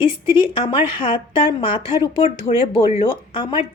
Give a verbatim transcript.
স্ত্রী আমার হাত তার মাথার উপর ধরে বলল, আমার